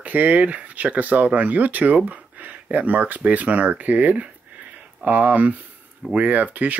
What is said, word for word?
Arcade. Check us out on YouTube at Mark's Basement Arcade. Um, we have t-shirts.